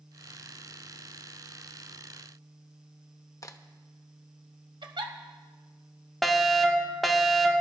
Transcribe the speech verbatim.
(no speech)